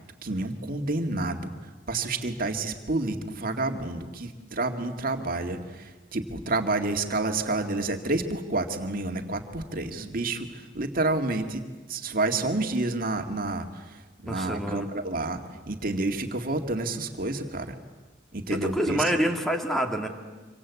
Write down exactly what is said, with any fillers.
que nem um condenado para sustentar esses políticos vagabundos que tra não trabalham. Tipo, trabalha a escala, a escala deles é três por quatro, se não me engano, é quatro por três. Os bichos, literalmente, vai só uns dias na, na, na câmara lá, entendeu? E fica voltando essas coisas, cara. Entendeu? Outra coisa, a maioria não faz nada, né?